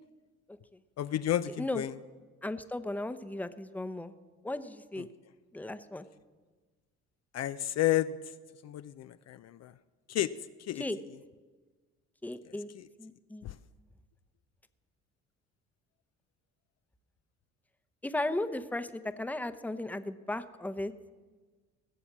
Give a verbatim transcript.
Okay. Or do you want to Okay. keep going? No, I'm stubborn. I want to give at least one more. What did you say? Okay. The last one. Okay. I said to somebody's name I can't remember. Kate. K A T E. K. K Yes, A K A T T E. E. If I remove the first letter, can I add something at the back of it?